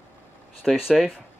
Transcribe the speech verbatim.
Stay safe.